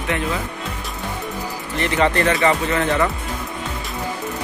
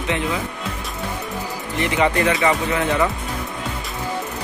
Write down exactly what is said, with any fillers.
जो है ये दिखाते हैं इधर का आपको जो है नज़ारा।